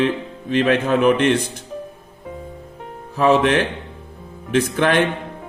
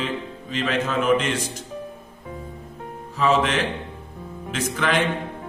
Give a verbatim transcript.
we might have noticed how they describe